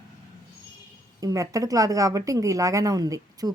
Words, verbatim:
మెత్తడి cloth కాబట్టి ఇంక ఇలాగనే ఉంది చూ